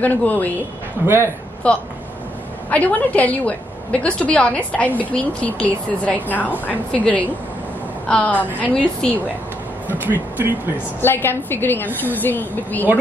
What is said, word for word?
We're gonna go away. Where? For I don't want to tell you where, because to be honest, I'm between three places right now. I'm figuring, um, and we'll see where. Between three places. Like I'm figuring, I'm choosing between. What